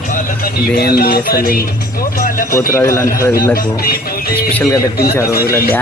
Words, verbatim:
లేని అసలు పోతురాజులు అంటారు వీళ్ళకు స్పెషల్గా తెప్పించారు వీళ్ళ డ్యాన్స్